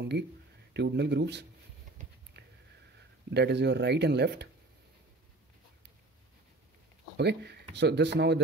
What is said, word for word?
longitudinal grooves, that is your right and left. Okay, so this now the